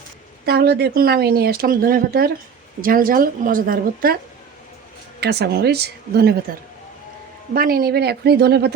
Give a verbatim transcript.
তাহলে দেখুন আমি নিয়ে আসলাম ধনেপাতার ঝাল ঝাল মজাদার ভর্তা, কাঁচামরিচ ধনেপাতার বানিয়ে নেবেন এখনই ধনেপাতা